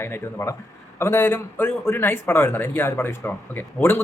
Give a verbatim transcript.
അതിനായിട്ട് വന്ന പടം. അപ്പോൾ എന്തായാലും ഒരു ഒരു നൈസ് പടമായിരുന്നു. എനിക്ക് ആ ഒരു പടം ഇഷ്ടമാണ്. ഓക്കെ, ഓടും